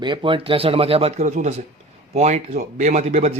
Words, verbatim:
બે પોઈન્ટ ત્રેસઠમાંથી આ બાદ કરો શું થશે? પોઈન્ટ જો બેમાંથી બે બાદ